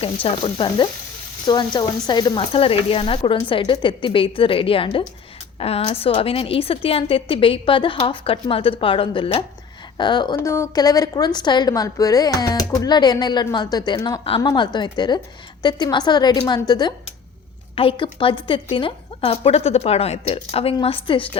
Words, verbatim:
ಕೆಂಚಾಪುಂಡು ಪಂದು so ಅಂಚ ಒಂದು side masala ರೆಡಿಯಾನ ಕುಡೊಂದು side ತೆತ್ತಿ ಬೇಯ್ತದ ready and so ಅವೇನೇನು ಈ ಸತಿ ಅಂತ ಎತ್ತಿ ಬೇಯ್ಪಾದ ಹಾಫ್ ಕಟ್ ಮಲ್ತದ ಪಾಡೊಂದಿಲ್ಲ ಒಂದು ಕೆಲವರೆ ಕುಡೊಂದು ಸ್ಟೈಲ್ಡ್ ಮಲ್ಪುವೆರು ಕುಡ್ಲಾಡಿ ಎಣ್ಣೆ ಇಲ್ಲಾಡ್ ಮಲ್ತೋಯ್ತೆ ನಮ್ಮ ಅಮ್ಮ ಮಲ್ತೋಯ್ತೇರು ತೆತ್ತಿ ಮಸಾಲ ರೆಡಿ ಮಂತದ್ದು ಐಕ್ ಪಜ್ ತೆತ್ತಿನ ಪುಡತದ ಪಾಡೋ ಐತೇರು ಅವಂಗೆ ಮಸ್ತ್ ಇಷ್ಟ